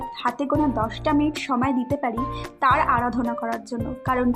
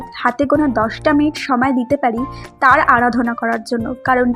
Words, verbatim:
হাতে গোনা দশটা মিনিট সময় দিতে পারি তার আরাধনা করার জন্য, কারণ